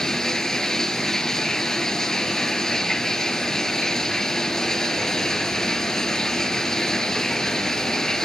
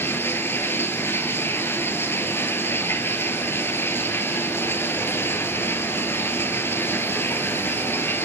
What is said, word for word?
(no speech)